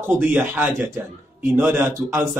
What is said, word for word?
قضي حاجة, in order to answer